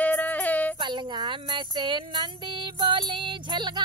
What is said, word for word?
रहे। पलंगा में से नंदी बोली झलगा